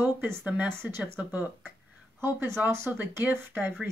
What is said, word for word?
Hope is the message of the book. Hope is also the gift I've